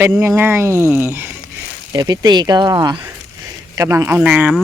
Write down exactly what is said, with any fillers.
เป็นยังไงเดี๋ยวพี่ตีก็กำลังเอาน้ำ